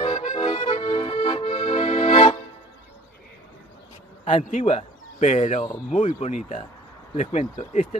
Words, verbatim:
Antigua, pero muy bonita. Les cuento, esta